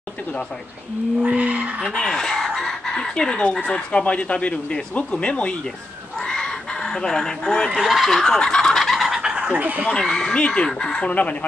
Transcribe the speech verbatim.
取ってください。でね、生きてる動物を捕まえて食べるんですごく目もいいです。だからね、こうやって持ってると、そう、ここね、見えてる、この中に入ってる。